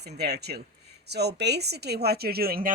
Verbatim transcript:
in there too. So basically what you're doing now,